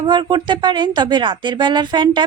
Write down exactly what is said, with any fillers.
ব্যবহার করতে পারেন, তবে রাতের বেলার ফ্যানটা